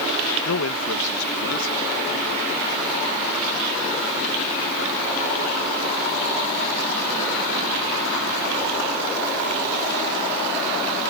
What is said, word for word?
No inferences, please.